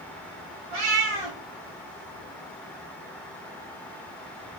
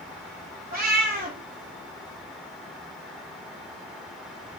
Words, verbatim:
(no speech)